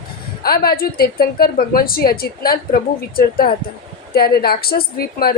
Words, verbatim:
આ બાજુ તીર્થંકર ભગવાન શ્રી અજીતનાથ પ્રભુ વિચરતા હતા ત્યારે રાક્ષસ દ્વીપમાં